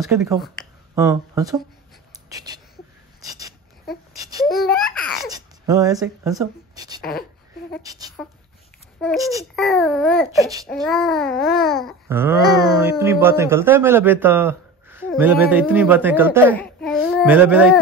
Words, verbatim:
हंस के दिखाओ। हाँ हंसो। हाँ ऐसे हंसो। हाँ इतनी बातें करता है मेरा बेटा। मेरा बेटा इतनी बातें करता है। मेरा बेटा